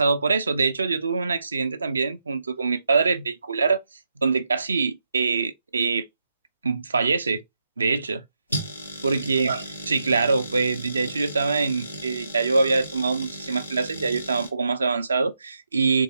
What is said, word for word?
pasado por eso. De hecho, yo tuve un accidente también junto con mi padre vehicular, donde casi eh, eh, fallece, de hecho. Porque, sí, claro, pues de hecho yo estaba en, eh, ya yo había tomado muchísimas clases, ya yo estaba un poco más avanzado y